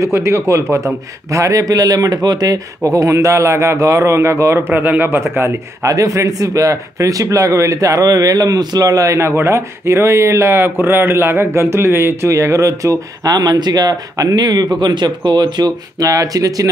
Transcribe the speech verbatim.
కొద్దిగా కోల్పోతాం. భార్య పిల్లలు ఏమంటిపోతే ఒక హుందాలాగా గౌరవంగా గౌరవప్రదంగా బతకాలి. అదే ఫ్రెండ్స్ ఫ్రెండ్షిప్ లాగా వెళితే అరవై ఏళ్ళ ముసలాళ్ళు అయినా కూడా ఇరవై ఏళ్ళ కుర్రాడు లాగా గంతులు వేయచ్చు, ఎగరొచ్చు, మంచిగా అన్నీ విప్పుకొని చెప్పుకోవచ్చు. చిన్న చిన్న